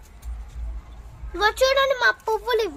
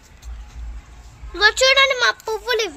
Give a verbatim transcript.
చూడండి మా పువ్వులు